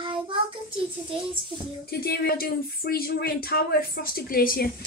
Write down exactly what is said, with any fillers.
Hi, welcome to today's video. Today we are doing Freezing Rain Tower at Frosted Glacier.